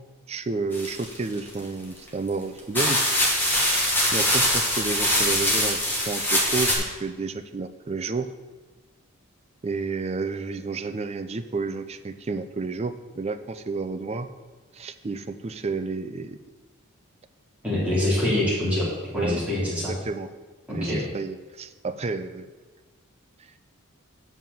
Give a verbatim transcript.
choqué de son, sa mort soudaine. Mais après, je pense que les gens sur les réseaux là sont un peu faux parce que des gens qui meurent tous les jours. Et euh, ils n'ont jamais rien dit pour les gens qui, qui meurent tous les jours. Mais là, quand c'est au droit, ils font tous euh, les. Les, les effrayés, je peux dire. Pour les effrayés, c'est ça. Exactement. Les Ok. effrayés. Après, euh,